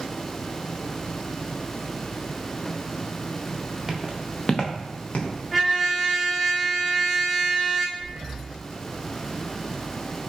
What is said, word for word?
(no speech)